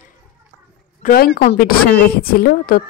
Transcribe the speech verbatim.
drawing competition রেখেছিল, তো